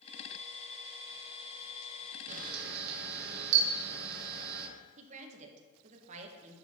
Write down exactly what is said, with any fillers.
He granted it with a quiet thank you.